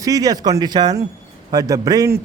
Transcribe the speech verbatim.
serious condition where the brain